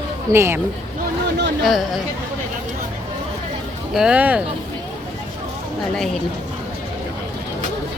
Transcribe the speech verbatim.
แหนมเออเออเอออะไรเห็น